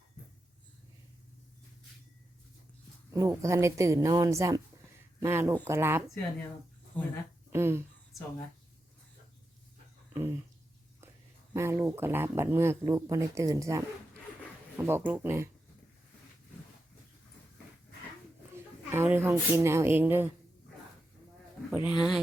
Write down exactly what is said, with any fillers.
ลูกก็ทันได้ตื่นนอนซ้ำมาลูกก็รับเสื้อเดียวเลยนะอืมสองไงอืมมาลูกก็รับบัดเมื่อลูกพอได้ตื่นซ้ำมาบอกลูกนะเอาเลยของกินเอาเองเด้อบ่ได้ให้